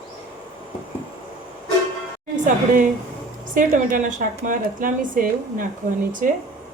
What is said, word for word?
Friends, આપણે સેવ ટમેટાના શાકમાં રતલામી સેવ નાખવાની છે.